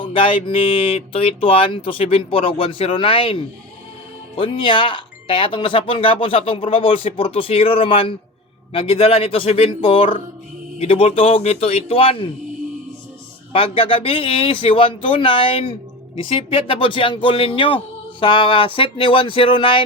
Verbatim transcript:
guide ni two eight one, two seven four ug one zero nine. Unya kay atong nasapon gapon sa atong probable si four two zero raman nga gidala ni two seven four, gidubol tuhog ni two eight one. Pagkagabi si one two nine nisipyat na pod si angkol ninyo sa set ni one zero nine.